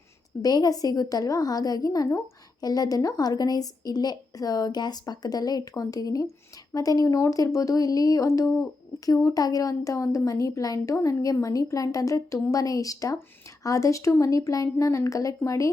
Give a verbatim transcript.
ಬೇಗ ಸಿಗುತ್ತಲ್ವ, ಹಾಗಾಗಿ ನಾನು ಎಲ್ಲದನ್ನು ಆರ್ಗನೈಸ್ ಇಲ್ಲೇ ಗ್ಯಾಸ್ ಪಕ್ಕದಲ್ಲೇ ಇಟ್ಕೊತಿದ್ದೀನಿ. ಮತ್ತು ನೀವು ನೋಡ್ತಿರ್ಬೋದು ಇಲ್ಲಿ ಒಂದು ಕ್ಯೂಟ್ ಆಗಿರೋವಂಥ ಒಂದು ಮನಿ ಪ್ಲ್ಯಾಂಟು. ನನಗೆ ಮನಿ ಪ್ಲ್ಯಾಂಟ್ ಅಂದರೆ ತುಂಬಾ ಇಷ್ಟ. ಆದಷ್ಟು ಮನಿ ಪ್ಲ್ಯಾಂಟ್ನ ನಾನು ಕಲೆಕ್ಟ್ ಮಾಡಿ